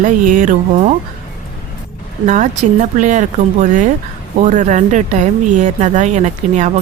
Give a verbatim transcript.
ஏறுவோம். நான் சின்ன பிள்ளையாக இருக்கும்போது ஒரு ரெண்டு டைம் ஏறினதா எனக்கு ஞாபகம்